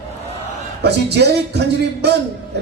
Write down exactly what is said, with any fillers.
પછી જે ખંજરી બંધ